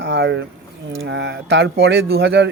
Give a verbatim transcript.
আর তারপরে দু হাজার